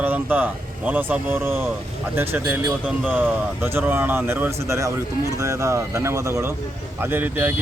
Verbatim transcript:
ಆದಂಥ ಮೌಲಾ ಸಾಬ್ ಅವರು ಅಧ್ಯಕ್ಷತೆಯಲ್ಲಿ ಇವತ್ತೊಂದು ಧ್ವಜಾರೋಹಣ ನೆರವೇರಿಸಿದ್ದಾರೆ. ಅವರಿಗೆ ತುಂಬ ಹೃದಯದ ಧನ್ಯವಾದಗಳು. ಅದೇ ರೀತಿಯಾಗಿ